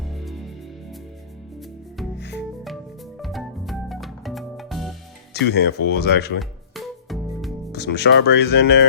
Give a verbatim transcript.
Two handfuls, actually. Put some strawberries in there.